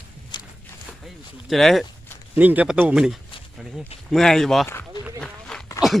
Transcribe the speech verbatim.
จะได้นิ่งแค่ประตูมันนี่เมื่อยอยู่บ่